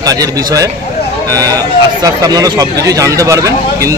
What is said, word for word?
কাজের বিষয়ে আস্তে আস্তে আপনারা সব কিছুই জানতে পারবেন। কিন্তু